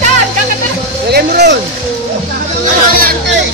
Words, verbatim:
Lagay mo ron.